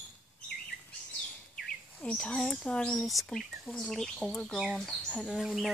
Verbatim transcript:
The entire garden is completely overgrown. I don't even know